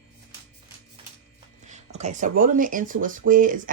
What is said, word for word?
Okay, so rolling it into a square is